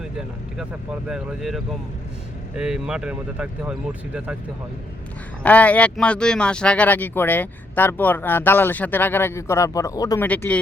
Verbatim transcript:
দেয় না, ঠিক আছে। পরে দেখা গেলো যে এরকম এই মাঠের মধ্যে থাকতে হয়, মসজিদে থাকতে হয়। এক মাস দুই মাস রাগারাগি করে, তারপর দালালের সাথে রাগারাগি করার পর অটোমেটিকলি